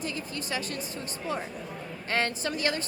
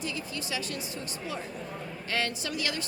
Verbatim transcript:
Take a few sessions to explore. And some of the other